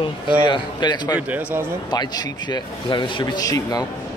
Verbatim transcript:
So yeah, go next. Good day, so buy cheap shit because I should be cheap now.